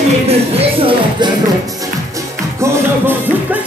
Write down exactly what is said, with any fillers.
Cosa posso